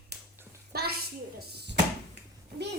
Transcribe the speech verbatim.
Başlıyoruz. Bir